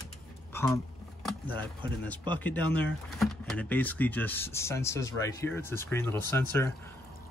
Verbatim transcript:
pump that I put in this bucket down there, and it basically just senses right here. It's this green little sensor.